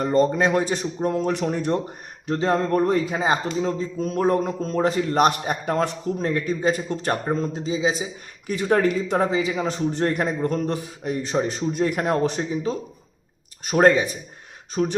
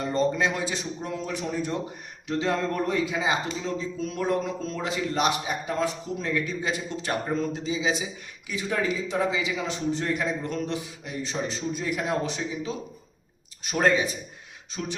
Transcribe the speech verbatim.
লগ্নে হয়েছে শুক্র মঙ্গল শনি যোগ। যদিও আমি বলবো এইখানে এতদিন অবধি কুম্ভ লগ্ন কুম্ভ রাশির লাস্ট একটা মাস খুব নেগেটিভ গেছে, খুব চাপের মধ্যে দিয়ে গেছে। কিছুটা রিলিফ তারা পেয়েছে, কারণ সূর্য এখানে গ্রহণ দোষ এই সরি সূর্য এখানে অবশ্যই কিন্তু সরে গেছে। সূর্য